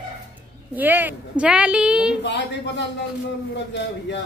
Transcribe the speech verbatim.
ये जैली बात नहीं पता लुढ़क जाए भैया।